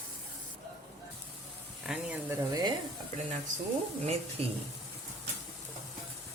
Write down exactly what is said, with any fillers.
આની અંદર હવે આપણે નાખશું મેથી.